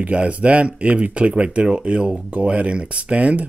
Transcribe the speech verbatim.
you guys that. If you click right there, it'll go ahead and extend.